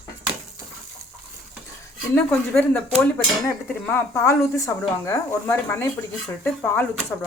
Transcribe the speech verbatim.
இன்னும் கொஞ்சம் பேர் இந்த போலி பார்த்தீங்கன்னா எப்படி தெரியுமா, பால் ஊற்றி சாப்பிடுவாங்க. ஒரு மாதிரி மண்ணை பிடிக்குன்னு சொல்லிட்டு பால் ஊற்றி சாப்பிடுவாங்க.